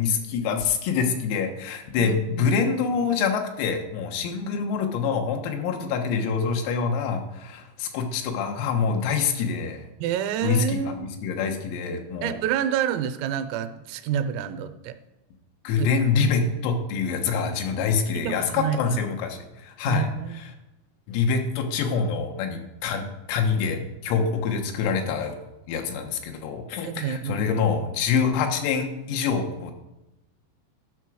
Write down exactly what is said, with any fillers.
ウイスキーが好きで好きで、で、ブレンドじゃなくて、もうシングルモルトの本当にモルトだけで醸造したようなスコッチとかがもう大好きで、へウイスキーが、ウイスキーが大好きで、え。え、ブもランドあるんですか？なんか好きなブランドって。う、グレンリベットっていうやつが自分大好きで、聞いたこと安かったんですよ、ないな。昔。はへい。え。リベット地方の何、た谷で、峡谷で作られたやつなんですけど、へそれえ。のじゅうはちねん以上